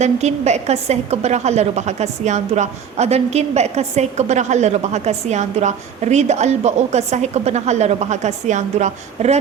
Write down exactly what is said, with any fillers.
Adan kin ba kasih keberahal bahaka siandura. Adan kin ba kasih keberahal bahaka siandura. Rid al ba o kasih keberahal bahaka siandura.